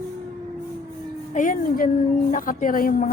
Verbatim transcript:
Ayan, dyan nakatira yung mga